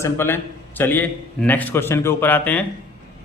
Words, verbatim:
Simple है। चलिए next question के ऊपर आते हैं।